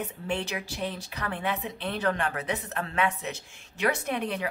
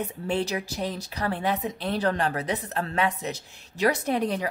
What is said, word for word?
is major change coming. That's an angel number. This is a message. You're standing in your